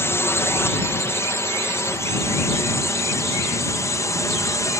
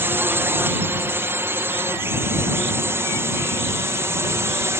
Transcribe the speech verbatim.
(no speech)